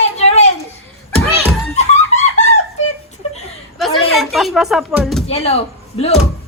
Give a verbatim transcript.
Orange! Green! Basta orange, pas pasapol. Yellow. Blue.